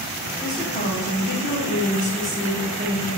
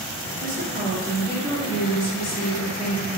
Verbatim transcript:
This recording did not use a single page.